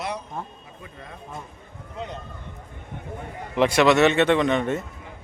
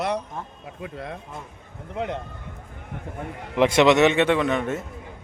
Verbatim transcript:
లక్ష పదివేలకి అయితే కొన్నానండి.